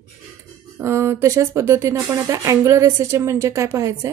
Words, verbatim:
तशाच पद्धतीने आपण आता अँग्युलर एस एच एम म्हणजे काय पाहायचं आहे.